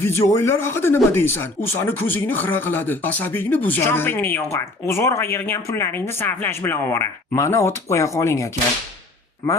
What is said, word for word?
Video'yinlar haqida nima deysan? U seni ko'zingni xira qiladi, asabingni buzadi. Shoppingni yo'qot. O'z o'rg'a yig'gan pullaringni sarflash bilan ovora. Mani otib qo'ya qoling aka.